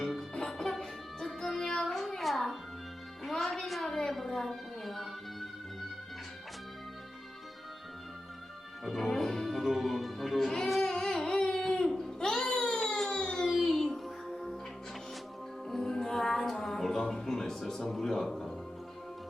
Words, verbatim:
Tutunuyorum ya. Ama beni oraya bırakmıyor. Hadi oğlum, hadi oğlum, hadi oğlum. Oradan tutunma, istersen buraya atla.